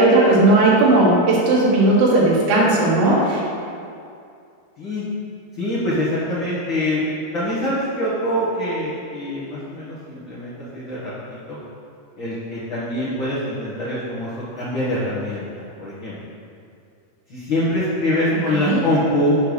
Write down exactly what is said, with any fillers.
otra, pues, no hay como estos minutos de descanso, ¿no? Sí, sí, pues exactamente. También, ¿sabes qué otro que que más o menos implementa así de rapidito? El que también puedes intentar el famoso cambia de herramienta. Por ejemplo, si siempre escribes con la Okey. compu